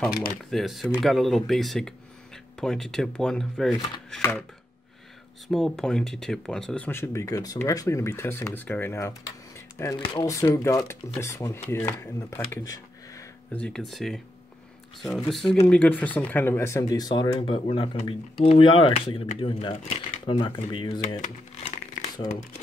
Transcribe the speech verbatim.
um, like this. So we got a little basic pointy tip one, very sharp, small pointy tip one. So this one should be good. So we're actually going to be testing this guy right now. And we also got this one here in the package, as you can see. So this is going to be good for some kind of S M D soldering, but we're not going to be, well, we are actually going to be doing that, but I'm not going to be using it. So